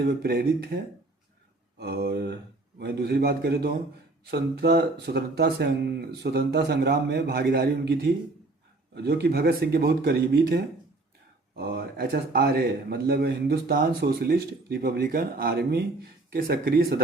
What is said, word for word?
वे प्रेरित हैं। और वहीं दूसरी बात करें तो स्वतंत्रता स्वतंत्रता स्वतंत्रता संग्राम में भागीदारी उनकी थी, जो कि भगत सिंह के बहुत करीबी थे। और एच एस आर ए मतलब हिंदुस्तान सोशलिस्ट रिपब्लिकन आर्मी के सक्रिय सदस्य